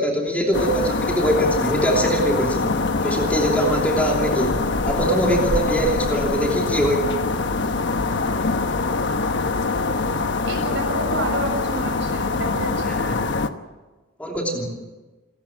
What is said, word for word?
তুমি যেহেতু বই পাচ্ছ, আমি কিন্তু বই পাচ্ছি না, আমি তো অ্যাক্সিডেন্ট বই করছি। সত্যি যেহেতু আমার তো এটা মানে কি প্রথম অভিজ্ঞতা বিয়ে অ্যারেঞ্জ করার মধ্যে, দেখি কি হয়। ফোন করছি।